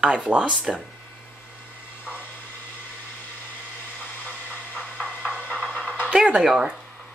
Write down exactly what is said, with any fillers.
I've lost them. There they are.